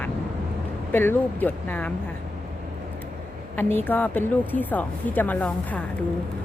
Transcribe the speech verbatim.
เป็นรูปหยดน้ำค่ะอันนี้ก็เป็นลูกที่สองที่จะมาลองผ่าดู